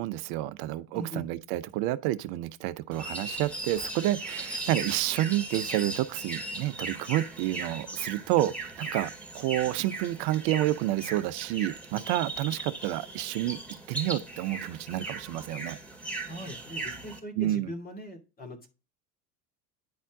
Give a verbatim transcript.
うんですよ。ただ、お奥さんうんうん。が行きたいところであったり、自分の行きたいところを話し合って、そこでなんか一緒にデジタルデトックスにね、取り組むっていうのをすると、なんかこうシンプルに関係も良くなりそうだし、また楽しかったら一緒に行ってみようって思う気持ちになるかもしれませんよね。はい、いいですね。そう言って自うん。分もね、あの、つ